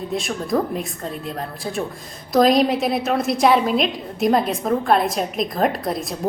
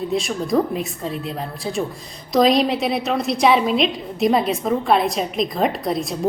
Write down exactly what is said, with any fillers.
દેશું બધું મિક્સ કરી દેવાનું છે. જો તો અહીં મેં તેને ત્રણથી ચાર મિનિટ ધીમા ગેસ પર ઉકાળે છે એટલી ઘટ કરી છે.